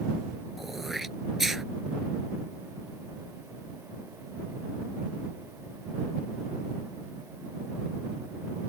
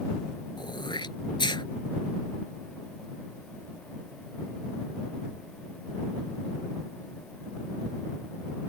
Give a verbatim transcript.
(no speech)